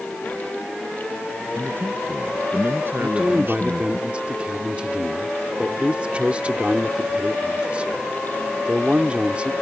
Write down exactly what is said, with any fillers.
In the cocktail, the military Anton invited them into the cabin to dinner, but Booth chose to dine with the petty officer. Though one Johnson